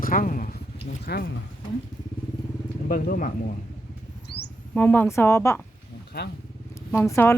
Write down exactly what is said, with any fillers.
ข้างมันข้างเบิ่งดูหมากม่วงมองมองซอบ่ข้างมองซอ